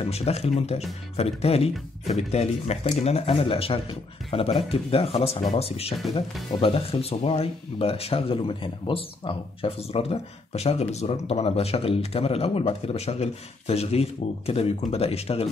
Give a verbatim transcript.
مش هدخل مونتاج، فبالتالي فبالتالي محتاج ان انا انا اللي اشغله، فانا بركب ده خلاص على راسي بالشكل ده وبدخل صباعي بشغله من هنا. بص اهو شايف الزرار ده، بشغل الزرار. طبعا انا بشغل الكاميرا الاول بعد كده بشغل تشغيل، وكده بيكون بدأ يشتغل